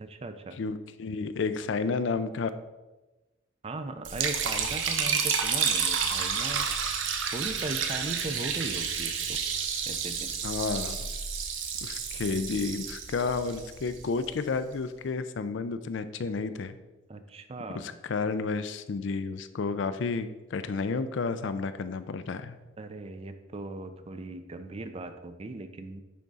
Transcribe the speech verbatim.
अच्छा अच्छा। क्योंकि एक साइना नाम का हाँ हाँ, अरे साइना का नाम तो सुना मैंने। साइना थोड़ी परेशानी तो हो गई होगी उसको ऐसे में। हाँ, उसके जी उसका और उसके कोच के साथ भी उसके संबंध उतने अच्छे नहीं थे। अच्छा। उस कारणवश जी उसको काफी कठिनाइयों का सामना करना पड़ रहा है। अरे ये तो थोड़ी गंभीर बात हो गई, लेकिन